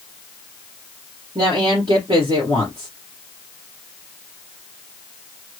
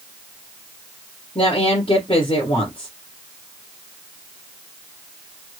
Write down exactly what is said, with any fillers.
Now, Anne, get busy at once.